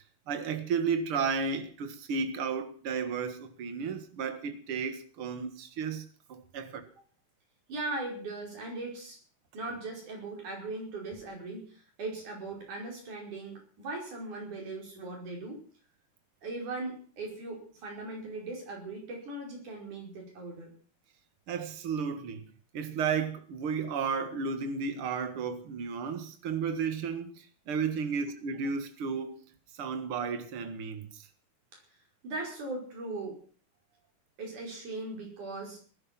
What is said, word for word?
I actively try to seek out diverse opinions, but it takes conscious effort. Yeah, it does. And it's not just about agreeing to disagree, it's about understanding why someone believes what they do. Even if you fundamentally disagree, technology can make that order. Absolutely. It's like we are losing the art of nuanced conversation. Everything is reduced to sound bites and memes. That's so true. It's a shame because